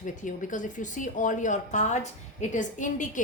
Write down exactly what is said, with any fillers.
with you, because if you see all your cards, it is indicating